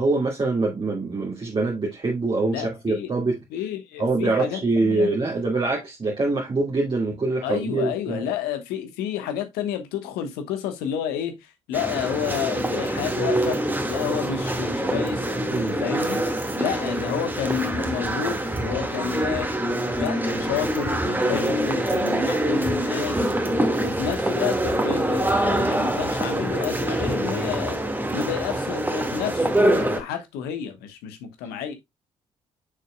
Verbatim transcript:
هو مثلًا ما ما ما فيش بنات بتحبه أو مش لأ عارف في يرتبط، في هو ما في بيعرفش حاجات تانية لأ ده بالعكس ده كان محبوب جدًا من كل اللي حواليه أيوه، أيوه، وكان لأ في في حاجات تانية بتدخل في قصص اللي هو إيه، لأ هو آآ أسوأ خالص، اللي هو مش مش كويس، إمم. فاهمني؟ لأ ده هو كان مضبوط، هو كان لأ شاطر، بيعمل حاجات رومانسية، وفي نفس الوقت ب بطريقة ما كانش حلو، ده غير إن هي لنفسه لنفسه، لحاجته هي مش مش مجتمعية.